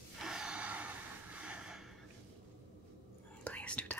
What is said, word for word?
Please do tell